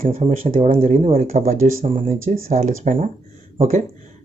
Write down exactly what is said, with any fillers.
Information అయితే ఇవ్వడం జరిగింది వారి యొక్క బడ్జెట్ సంబంధించి శాలరీస్ పైన. ఓకే,